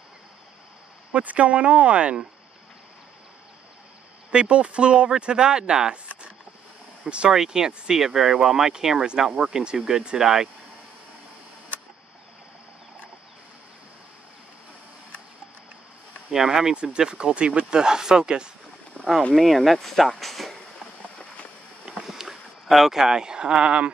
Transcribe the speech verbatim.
What's going on? They both flew over to that nest. I'm sorry you can't see it very well. My camera's not working too good today. Yeah, I'm having some difficulty with the focus. Oh man, that sucks. Okay, um...